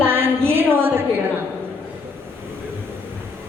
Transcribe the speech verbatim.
Plan ಏನು ಅಂತ ಕೇಳೋಣ.